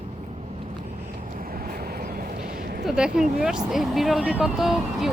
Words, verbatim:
তো দেখেন ভিউয়ার্স, এই বিড়ালটি কত কিউট।